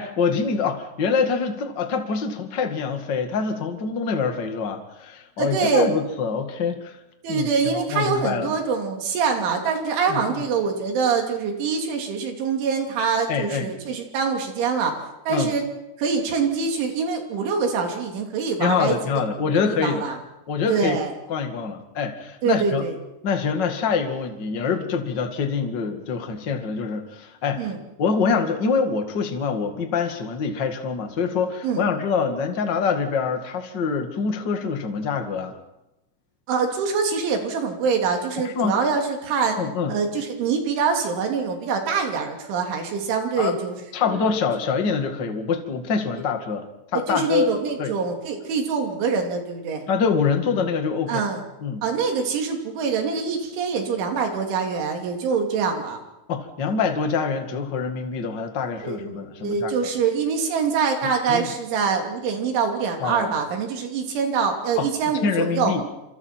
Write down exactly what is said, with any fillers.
我听你的哦，原来它是这么啊，它不是从太平洋飞，它是从中东那边儿飞是吧？呃，哦，原来如对，此，OK，嗯，对对对，因为行，我它有很明白了，多种线嘛，但是埃航这个，嗯嗯，我觉得就是第一，确实是中间它哎哎，就是确实耽误时间了，但嗯。是可以趁机去，因为五六个小时已经可以挺好的，玩埃及挺好的，我觉的很多地得可以的，方了。我觉得可以对逛一逛了。哎，对那行，对对，那行，那下一个问题也是就比较贴近，就就很现实的，就是，哎，嗯我我想知，因为我出行嘛，我一般喜欢自己开车嘛，所以说我想嗯。知道咱加拿大这边儿它是租车是个什么价格啊？呃，租车其实也不是很贵的，就哦，是吗？是主要要是看，呃，嗯嗯，就是你比较喜欢那种比较大一点儿的车，还是相对就差不多是，小小一点的就可以，我不我不太喜欢大车，大呃，就大车是那种那对种可以可以坐五个人的，对不对？啊对五人座的那个就 OK，嗯，嗯。啊，那个其实不贵的，那个一天也就两百多加元，也就这样了。哦，两百多加元折合人民币的话，大概是个什么什么呃，就价格？是因为现在大概嗯，是在五点一到五点二啊，吧，反正就是一千到呃一一千五千人左右。民币，